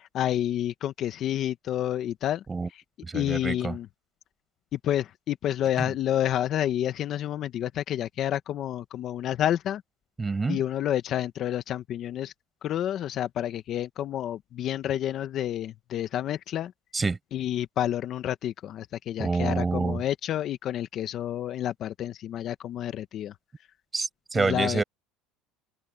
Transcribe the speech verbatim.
ahí con quesito y tal. Uh, se oye Y, rico. y pues, y pues lo deja- lo dejabas ahí haciéndose un momentico hasta que ya quedara como, como una salsa Ujú. y uno lo echa dentro de los champiñones crudos, o sea, para que queden como bien rellenos de, de esa mezcla Sí. y pa'l horno un ratico, hasta que ya quedara como Uh, hecho y con el queso en la parte de encima ya como derretido. se Entonces oye, la, se